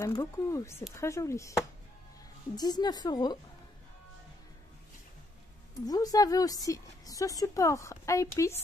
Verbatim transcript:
J'aime beaucoup, c'est très joli. dix-neuf euros. Vous avez aussi ce support à épices